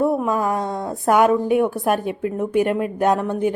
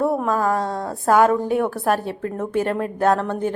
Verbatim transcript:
మా సార్ ఉండి ఒకసారి చెప్పిండు పిరమిడ్ ధ్యాన మందిరం